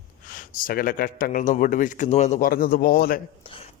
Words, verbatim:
സകല കഷ്ടങ്ങളിൽ നിന്നും വിടുവിക്കുന്നു എന്ന് പറഞ്ഞതുപോലെ